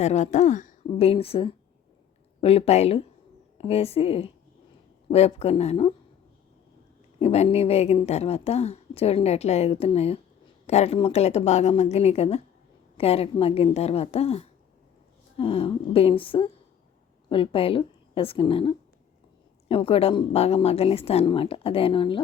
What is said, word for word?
తర్వాత బీన్స్ ఉల్లిపాయలు వేసి వేపుకున్నాను. ఇవన్నీ వేగిన తర్వాత చూడండి ఎట్లా ఎగుతున్నాయో. క్యారెట్ ముక్కలు అయితే బాగా మగ్గినాయి కదా. క్యారెట్ మగ్గిన తర్వాత బీన్స్ ఉల్లిపాయలు వేసుకున్నాను. ఇవి కూడా బాగా మగ్గనిస్తాను అన్నమాట అదే నూనెలో.